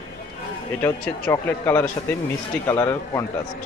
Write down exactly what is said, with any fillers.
এটা হচ্ছে চকলেট কালারের সাথে মিষ্টি কালারের কন্ট্রাস্ট।